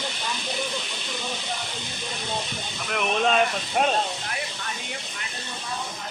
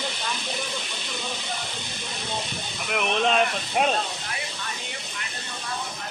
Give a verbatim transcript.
अबे ओला है पत्थर।